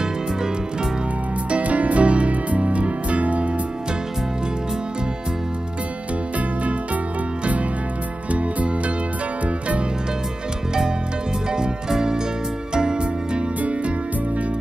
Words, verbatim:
(no speech)